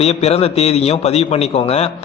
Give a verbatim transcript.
பிறந்த தேதியும் பதிவு பண்ணிக்கோங்க.